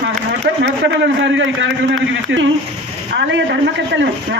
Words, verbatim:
మొట్టమొదటిసారిగా ఈ కార్యక్రమానికి ఆలయ ధర్మకర్తలు